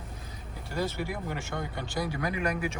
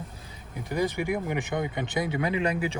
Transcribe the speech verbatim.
In today's video I'm going to show you can change the menu language